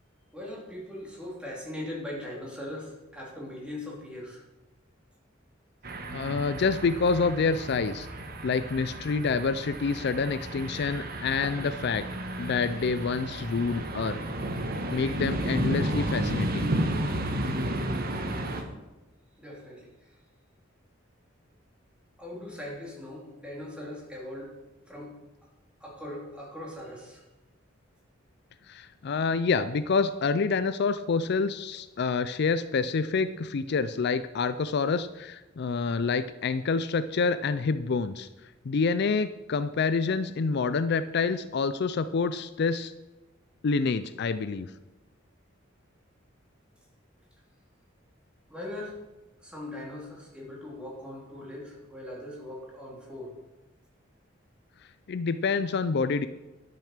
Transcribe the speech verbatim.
Why are people so fascinated by dinosaurs after millions of years? Uh, just because of their size, like mystery, diversity, sudden extinction, and the fact that they once ruled Earth, make them endlessly fascinating. Definitely. How do scientists know dinosaurs evolved from Acro- Acrosaurus? Uh, yeah, because early dinosaurs fossils uh, share specific features like Archosaurus, uh, like ankle structure and hip bones. D N A comparisons in modern reptiles also supports this lineage, I believe. Why were some dinosaurs able to walk on two legs while others walked on four? It depends on body